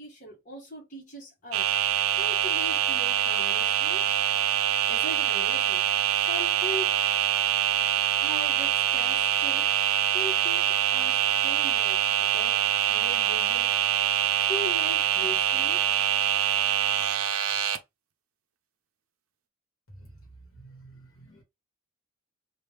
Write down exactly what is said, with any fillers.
Education also teaches us how to live more harmoniously, isn't it amazing? Something how that gesture can teach us so much about you know moving through life gracefully.